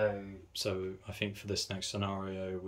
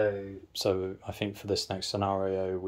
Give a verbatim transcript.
So I think for this next scenario,